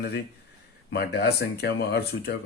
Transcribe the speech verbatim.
નથી, માટે આ સંખ્યામાં અર્થ સૂચક